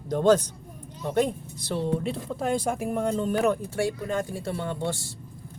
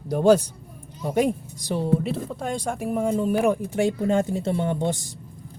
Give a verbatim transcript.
doubles. Okay, so dito po tayo sa ating mga numero. I-try po natin ito mga boss.